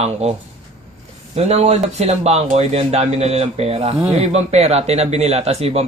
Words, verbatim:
bangko. Noong nang hold up silang bangko, hindi ang dami na nilang pera. Hmm. Yung ibang pera, tinabi nila, tapos ibang